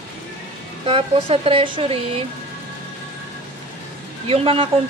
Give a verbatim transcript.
Tapos sa treasury, yung mga